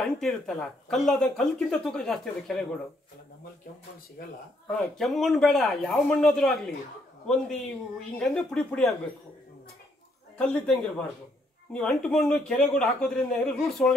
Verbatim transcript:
ಅಂಟಿ ಇರುತ್ತಲ್ಲ ಕಲ್ಲದ ಕಲ್ಕಿಂತ ತೂಕ ಜಾಸ್ತಿ ಅದು ಕೆರೆಗೋಡು. ನಮ್ಮಲ್ಲಿ ಕೆಂಪು ಮಣ್ಣು ಸಿಗಲ್ಲ. ಹಾ ಕೆಂಪು ಮಣ್ಣು ಬೇಡ, ಯಾವ ಮಣ್ಣಾದ್ರೂ ಆಗ್ಲಿ ಒಂದು ಹಿಂಗಂದ್ರೆ ಪುಡಿ ಪುಡಿ ಆಗ್ಬೇಕು, ಕಲ್ಲಿದ್ದಂಗೆ ಇರಬಾರ್ದು. ನೀವು ಅಂಟು ಮಣ್ಣು ಕೆರೆಗೋಡು ಹಾಕೋದ್ರಿಂದ ರೂಟ್ಸ್